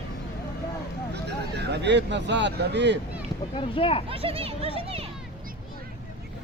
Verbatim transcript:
Давид, назад, Давид! Покажи! Ножини, ножини!